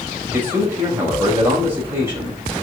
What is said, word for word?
It soon appeared, however, that on this occasion,